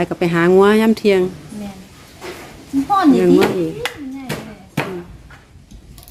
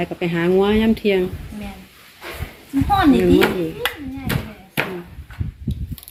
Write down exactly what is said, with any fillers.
ก็ไปหางัวยามเที่ยงแม่นฮ้อนอีก